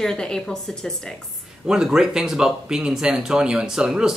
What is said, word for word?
Share the April statistics. One of the great things about being in San Antonio and selling real estate